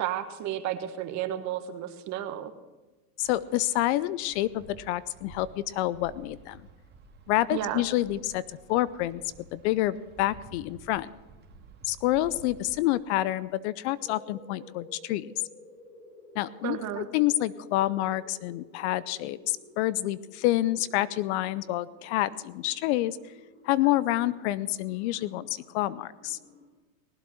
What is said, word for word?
tracks made by different animals in the snow? So, the size and shape of the tracks can help you tell what made them. Rabbits Yeah. usually leave sets of four prints with the bigger back feet in front. Squirrels leave a similar pattern, but their tracks often point towards trees. Now, look for Uh-huh. things like claw marks and pad shapes. Birds leave thin, scratchy lines, while cats, even strays, have more round prints and you usually won't see claw marks.